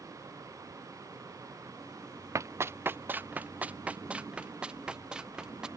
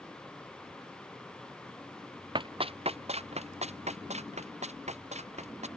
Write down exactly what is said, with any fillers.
(no speech)